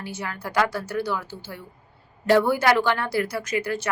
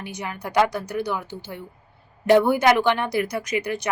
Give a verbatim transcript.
ની જાણ થતા તંત્ર દોડતું થયું. ડભોઈ તાલુકાના તીર્થક્ષેત્ર